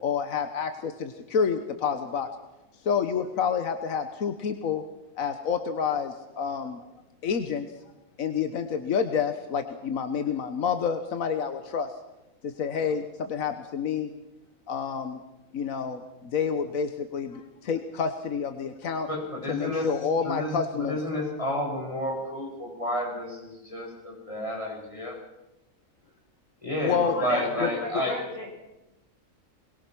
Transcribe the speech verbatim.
or have access to the security deposit box. So you would probably have to have two people as authorized um, agents in the event of your death, like you might, maybe my mother, somebody I would trust, to say, hey, something happens to me, um, you know, they would basically take custody of the account but, but to make sure it, all my customers. Isn't this all the more proof of why this is just a bad idea? Yeah, well, like, like, like